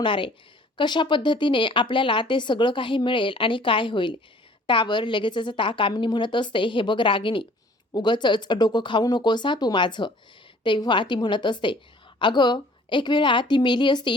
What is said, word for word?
होणार आहे, कशा पद्धतीने आपल्याला ते सगळं काही मिळेल आणि काय होईल. त्यावर लगेचच आता कामिनी म्हणत असते, हे बघ रागिनी, उगाचच डोकं खाऊ नकोस हा तू माझं. तेव्हा ती म्हणत असते, अगं एक वेळा ती मेली असती